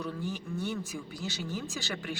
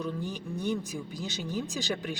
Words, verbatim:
німців, пізніше німці ще прийшли.